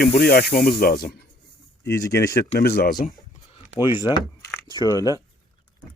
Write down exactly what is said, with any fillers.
Burayı açmamız lazım. İyice genişletmemiz lazım. O yüzden şöyle